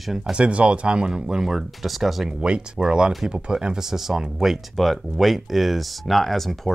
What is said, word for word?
I say this all the time when, when we're discussing weight, where a lot of people put emphasis on weight, but weight is not as important